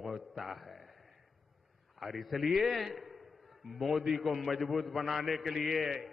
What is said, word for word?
होता है और इसलिए मोदी को मजबूत बनाने के लिए